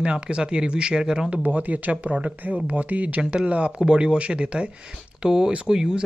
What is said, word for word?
मैं आपके साथ ये रिव्यू शेयर कर रहा हूँ। तो बहुत ही अच्छा प्रोडक्ट है और बहुत ही जेंटल आपको बॉडी वॉश देता है, तो इसको यूज़